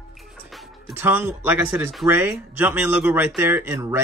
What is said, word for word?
The tongue, like I said, is gray. Jumpman logo right there in red.